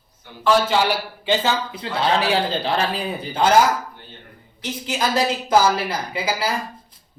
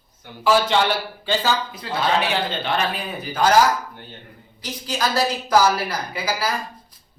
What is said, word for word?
अचालक कैसा, इसमें धारा नहीं आना चाहिए, धारा नहीं आना चाहिए, धारा नहीं, इसके अंदर एक तार लेना है, क्या करना है,